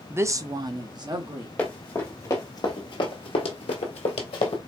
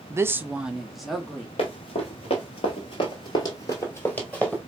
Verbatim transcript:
This one is ugly.